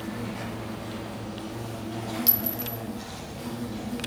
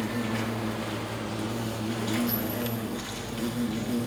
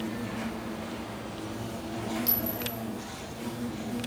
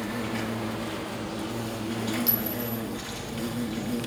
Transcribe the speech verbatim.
(no speech)